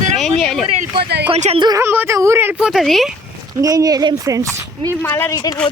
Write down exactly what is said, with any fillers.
ఏం చేయలేము, కొంచెం దూరం పోతే ఊరు వెళ్ళిపోతుంది, ఇంకేం చేయలేము ఫ్రెండ్స్. మేము మళ్ళీ రిటర్న్